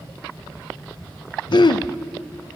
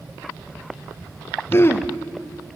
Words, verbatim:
(no speech)